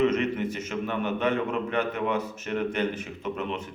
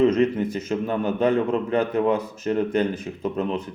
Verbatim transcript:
житниці, щоб нам надалі обробляти вас ще ретельніше, хто приносить